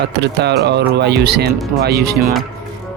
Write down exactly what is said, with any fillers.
पात्रता और वायु से वायु सीमा